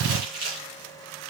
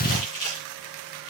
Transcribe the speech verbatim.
(no speech)